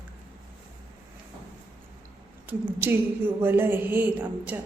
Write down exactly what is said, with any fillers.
तुमची वलय हे आमच्या